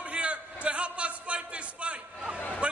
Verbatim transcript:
here to help us fight this fight. But